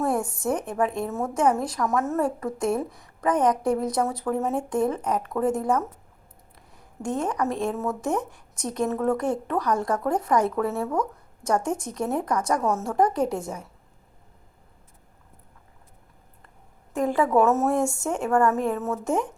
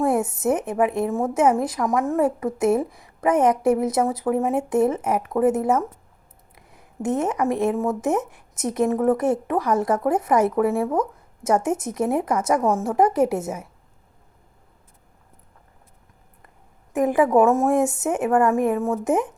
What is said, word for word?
হয়ে এসছে। এবার এর মধ্যে আমি সামান্য একটু তেল, প্রায় এক টেবিল চামচ পরিমাণে তেল অ্যাড করে দিলাম। দিয়ে আমি এর মধ্যে চিকেনগুলোকে একটু হালকা করে ফ্রাই করে নেব, যাতে চিকেনের কাঁচা গন্ধটা কেটে যায়। তেলটা গরম হয়ে এসছে। এবার আমি এর মধ্যে